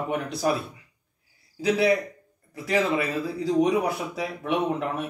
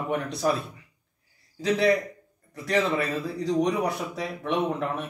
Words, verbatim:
ആക്കുവാനായിട്ട് സാധിക്കും. ഇതിൻ്റെ പ്രത്യേകത പറയുന്നത് ഇത് ഒരു വർഷത്തെ വിളവ് കൊണ്ടാണ്